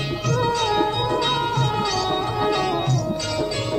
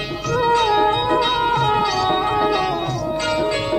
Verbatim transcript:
(no speech)